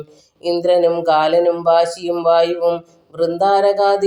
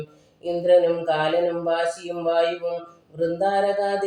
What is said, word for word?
ഇന്ദ്രനും കാലനും വാശിയും വായുവും വൃന്ദാരകാദി